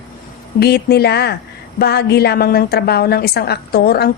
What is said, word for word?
Giit nila, bahagi lamang ng trabaho ng isang aktor ang